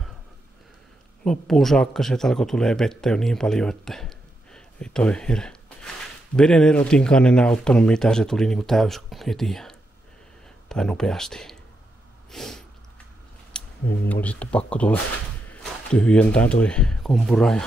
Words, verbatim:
loppuun saakka. Se alkoi tulee vettä jo niin paljon, että ei toi veden erotinkaan enää ottanut mitään. Se tuli niinku täys heti tai nopeasti. Niin oli sitten pakko tulla tyhjentää toi kompura ja